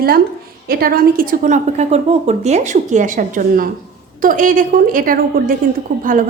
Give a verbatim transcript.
দিলাম। এটারও আমি কিছুক্ষণ অপেক্ষা করব উপর দিয়ে শুকিয়ে আসার জন্য। তো এই দেখুন এটার উপর দিয়ে কিন্তু খুব ভালো